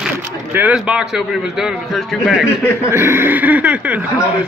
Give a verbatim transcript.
Yeah, this box opening was done in the first two bags.